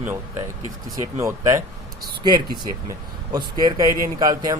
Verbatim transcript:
में होता है, किसकी शेप में होता है, स्क्वायर की शेप में। और स्क्वायर का एरिया निकालते हैं हम